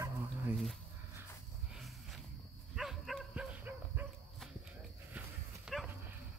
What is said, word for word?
Ay.